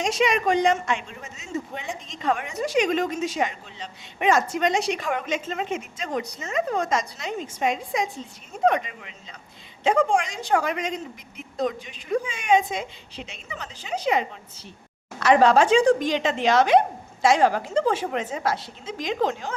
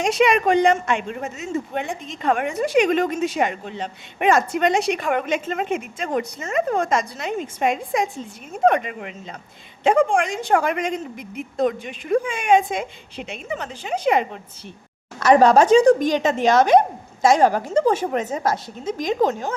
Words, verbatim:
Share করলাম আইবুড়ো ভাতের দিন দুপুরবেলা কী কী খাবার হয়েছিল সেগুলোও কিন্তু শেয়ার করলাম। এবার রাত্রিবেলা সেই খাবারগুলো একটু আমার খেতে ইচ্ছা করছিল না, তো তার জন্য আমি মিক্সড ফ্রাইড রাইস আর চিলি চিকেন কিন্তু অর্ডার করে নিলাম। দেখো পরের দিন সকালবেলা কিন্তু বিদ্যুৎ তোড়জোড় শুরু হয়ে গেছে, সেটা কিন্তু আমাদের সঙ্গে শেয়ার করছি। আর বাবা যেহেতু বিয়েটা দেওয়া হবে তাই বাবা কিন্তু বসে পড়েছে, পাশে কিন্তু বিয়ের কোণেও